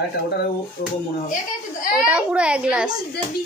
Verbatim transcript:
ওটা পুরো এক গ্লাস।